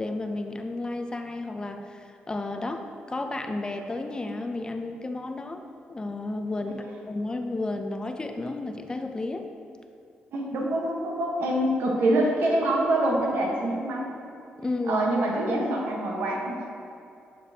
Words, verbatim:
để mà mình ăn lai dai, hoặc là ờ, đó, có bạn bè tới nhà á, mình ăn cái món đó, ờ, vừa ăn vừa nói vừa nói chuyện nữa là chị thấy hợp lý ấy. Ê, đúng, đúng, đúng, đúng, đúng. Em cực kỳ thích cái món đó luôn, bánh đa chiên nước mắm. Ừ. Ờ, nhưng mà chủ yếu là phải ngồi quán.